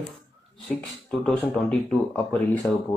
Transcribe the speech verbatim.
Six two thousand twenty two அப்போ release ஆக போகுது.